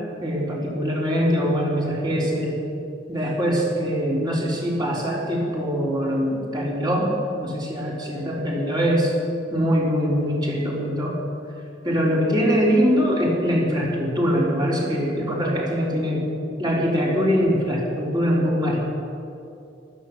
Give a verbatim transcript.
eh, particularmente o bueno, esa ese. Después, eh, no sé si pasaste por mm, Caniló, no sé si, a- si acá Caniló es muy, muy, muy cheto con todo. Pero lo que tiene de lindo es la infraestructura. Me parece que el Costa Argentina tiene la arquitectura y la infraestructura muy buena.